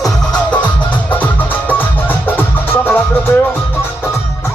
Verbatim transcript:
Só lá, meu.